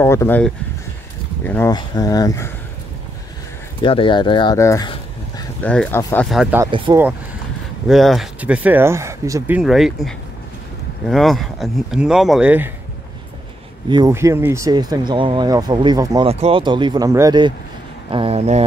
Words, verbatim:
sort them out, you know, um, yada yada yada. I've, I've had that before, where, to be fair, these have been right, you know, and, and normally you'll hear me say things along the line of I'll leave off my own accord, I'll leave when I'm ready, and uh,